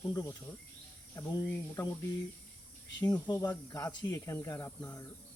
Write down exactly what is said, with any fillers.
পনেরো বছর এবং মোটামুটি সিংহভাগ গাছই এখানকার আপনার